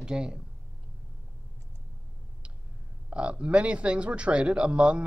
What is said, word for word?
game. Uh, many things were traded among